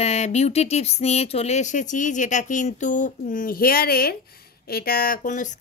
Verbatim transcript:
beauty tips নিয়ে চলে এসেছি, যেটা কিন্তু হেয়ারের, এটা কোনো